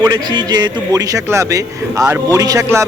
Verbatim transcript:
পড়েছি যেহেতু বরিশা ক্লাবে, আর বরিশা ক্লাব